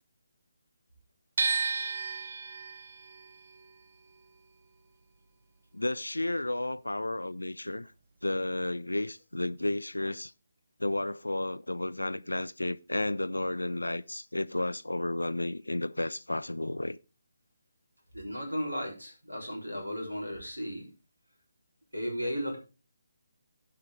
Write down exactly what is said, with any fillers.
The sheer raw power of nature, the grace, the glaciers, the waterfall, the volcanic landscape, and the northern lights, it was overwhelming in the best possible way. The Northern Lights, that's something I've always wanted to see. Eh, were you lucky?